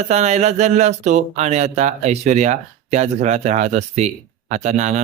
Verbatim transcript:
नाईलाज झालेला असतो आणि आता ऐश्वर्या त्याच घरात राहत असते. आता नाना